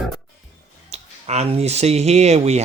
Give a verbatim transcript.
And you see here we